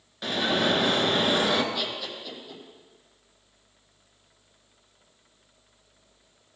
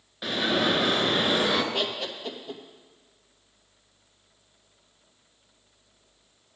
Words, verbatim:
(no speech)